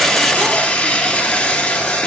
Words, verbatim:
(no speech)